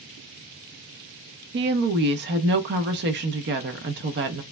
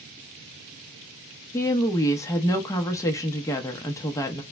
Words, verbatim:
He and Louise had no conversation together until that night.